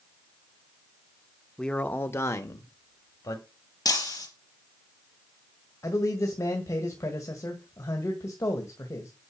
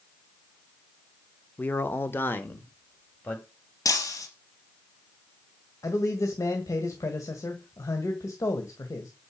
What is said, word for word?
We are all dying, but... I believe this man paid his predecessor a hundred pistoles for his.